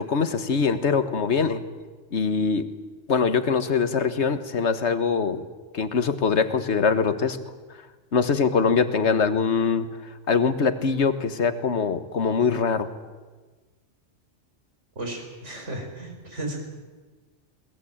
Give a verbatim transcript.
lo comes así entero como viene. Y bueno, yo que no soy de esa región, se me hace algo que incluso podría considerar grotesco. No sé si en Colombia tengan algún, algún platillo que sea como, como muy raro. Uy,